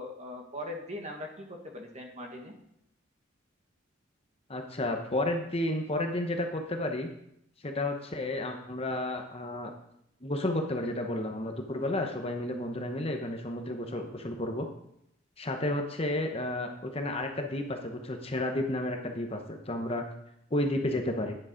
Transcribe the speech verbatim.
পরের দিন আমরা কি করতে পারি সেন্ট মার্টিনে? আচ্ছা, পরের দিন পরের দিন যেটা করতে পারি সেটা হচ্ছে আমরা আহ গোসল করতে পারি, যেটা বললাম আমরা দুপুরবেলা সবাই মিলে বন্ধুরা মিলে এখানে সমুদ্রে গোসল গোসল করব। সাথে হচ্ছে আহ ওখানে আরেকটা দ্বীপ আছে বুঝছো, ছেড়া দ্বীপ নামের একটা দ্বীপ আছে, তো আমরা ওই দ্বীপে যেতে পারি।